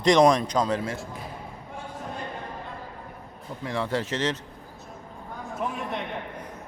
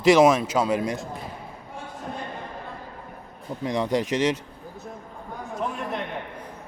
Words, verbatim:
Değil ona imkan vermir. Top meydanı tərk edir. Son bir dəqiqə.